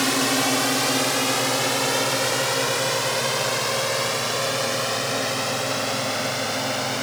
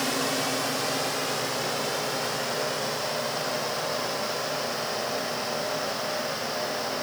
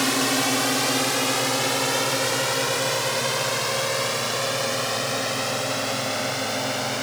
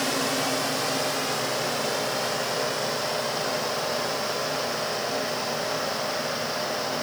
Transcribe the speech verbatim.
(no speech)